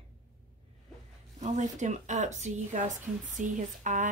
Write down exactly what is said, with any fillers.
I'll lift him up so you guys can see his eyes.